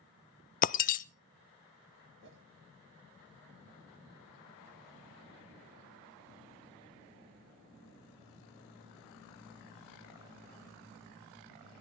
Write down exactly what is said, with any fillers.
(no speech)